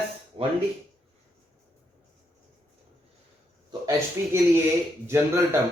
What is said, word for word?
One D. तो HP के लिए जनरल टर्म